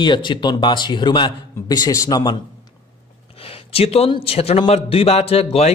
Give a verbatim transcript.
चितवनवासीहरूमा विशेष नमन। चितवन क्षेत्र नम्बर दुईबाट गए